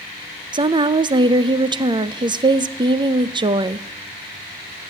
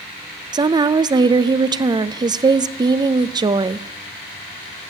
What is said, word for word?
Some hours later he returned, his face beaming with joy.